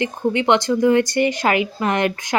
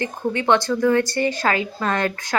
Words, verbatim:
দেখতে খুবই পছন্দ হয়েছে শাড়ি আ শা--